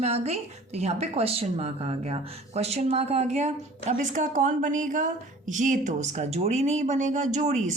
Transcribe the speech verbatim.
में आ गई, तो यहाँ पे क्वेश्चन मार्क आ गया, क्वेश्चन मार्क आ गया। अब इसका कौन बनेगा, ये तो उसका जोड़ी नहीं बनेगा, जोड़ी